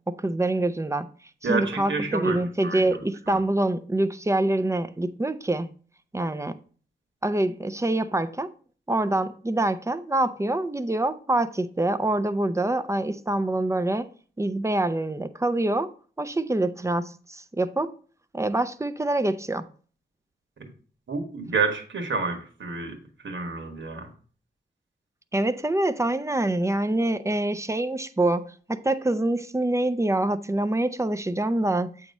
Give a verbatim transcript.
O kızların gözünden. Şimdi Gerçeğinde kalkıp da bir yaşamıyor çünkü o mülteci yüzden. İstanbul'un lüks yerlerine gitmiyor ki. Yani ara- şey yaparken oradan giderken ne yapıyor? Gidiyor Fatih'te orada burada ay, İstanbul'un böyle izbe yerlerinde kalıyor. O şekilde transit yapıp e, başka ülkelere geçiyor. E, Bu gerçek yaşamayüstü bir film miydi ya? Evet evet aynen yani e, şeymiş bu. Hatta kızın ismi neydi ya hatırlamaya çalışacağım da